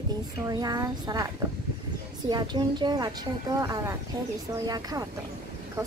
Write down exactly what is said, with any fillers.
di soia salato. Si aggiunge l'aceto alla latte di soia caldo.